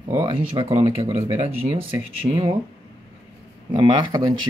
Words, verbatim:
Ó, a gente vai colando aqui agora as beiradinhas, certinho, ó. Na marca da antiga.